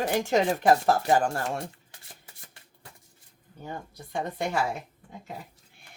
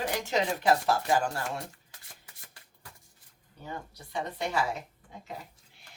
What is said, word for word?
Intuitive Kev popped out on that one. Yep, just had to say hi. Okay.